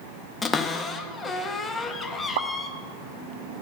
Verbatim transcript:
(no speech)